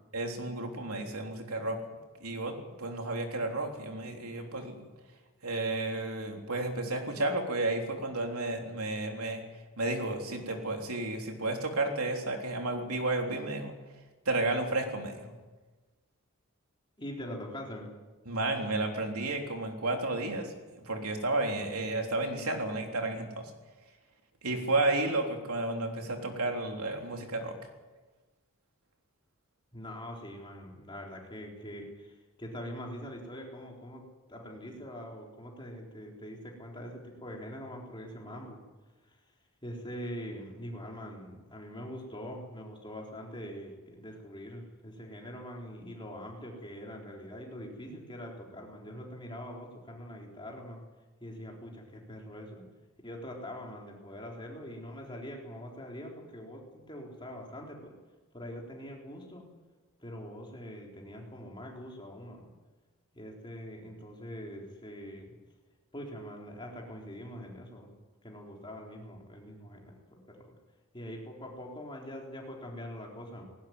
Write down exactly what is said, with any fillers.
es un grupo, me dice, de música rock. Y yo pues no sabía que era rock. Y yo, me, y yo pues, eh, pues empecé a escucharlo, pues ahí fue cuando él me, me, me, me dijo, si, te, si, si puedes tocarte esa que se llama B Y O B, me dijo, te regalo un fresco, me dijo. Y te lo tocaste. Man, me la aprendí como en cuatro días, porque yo estaba, eh, estaba iniciando con la guitarra en ese entonces. Y fue ahí lo, cuando empecé a tocar la música rock. No, sí, man, la verdad que, que, que está bien maciza la historia, cómo, cómo aprendiste ¿va? O cómo te, te, te diste cuenta de ese tipo de género, man, porque ese mambo. Ese, igual, man, a mí me gustó, me gustó bastante descubrir ese género, man, y, y lo amplio que era en realidad y lo difícil que era tocar, man. Yo no te miraba a vos tocando la guitarra, man, y decía, pucha, qué perro eso. Y yo trataba, man, de poder hacerlo y no me salía como vos te salía porque vos te gustaba bastante, pues. Por ahí yo tenía gusto, pero vos eh, tenías como más gusto aún, ¿no? Y este, entonces, eh, pucha, man, hasta coincidimos en eso, que nos gustaba el mismo, el mismo género, pues, pero, y ahí poco a poco, man, ya, ya fue cambiando la cosa, ¿no?